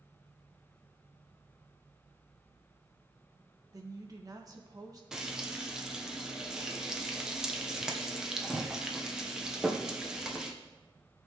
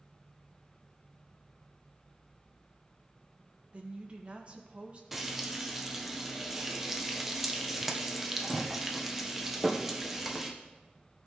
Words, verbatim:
Then you do not suppose